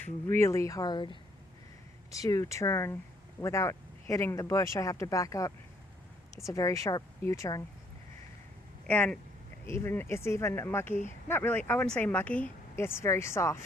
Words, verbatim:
really hard to turn without hitting the bush. I have to back up. It's a very sharp U-turn. And even it's even mucky. Not really, I wouldn't say mucky. It's very soft.